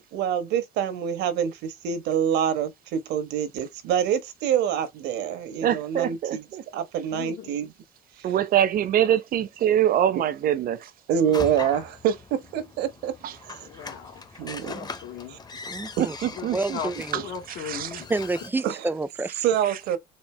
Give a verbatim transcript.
Well, this time we haven't received a lot of triple digits, but it's still up there, you know, nineties, upper nineties. With that humidity too, oh my goodness. Yeah. Well, and the heat of oppression. Swelter.